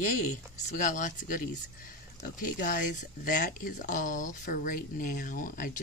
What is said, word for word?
Yay, so we got lots of goodies. Okay guys, that is all for right now. I just